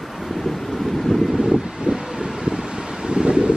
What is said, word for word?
(no speech)